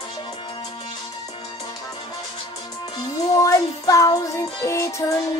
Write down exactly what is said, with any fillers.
one thousand eight hundred